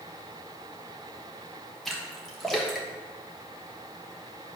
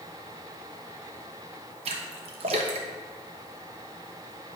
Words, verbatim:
(no speech)